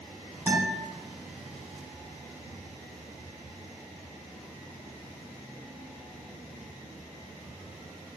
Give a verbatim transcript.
(no speech)